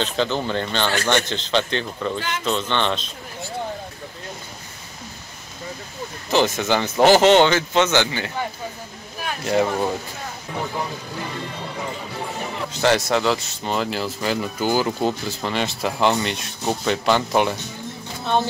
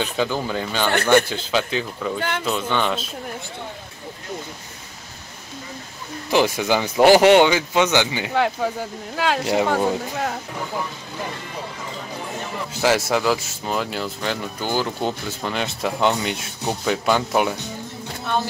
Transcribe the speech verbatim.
Još kad umrem ja, znaćeš Fatihu proučiti, to znaš. To se zamislilo. Oho, vid pozadnje. Gledaj pozadnje. Najljepše pozadnje, gledaj. Šta je sad, otišli smo, odnijeli smo jednu turu, kupili smo nešto, Almić kupe pantole. Almić